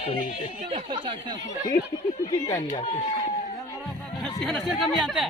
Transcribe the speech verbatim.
Bukan ya. Nasi nasi kami ante.